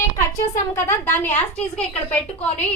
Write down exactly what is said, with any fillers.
cut చేసాము కదా, దాన్ని యాజ్ టీజ్ గా ఇక్కడ పెట్టుకొని